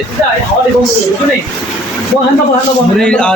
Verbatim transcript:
আমাদের কোনো নেই।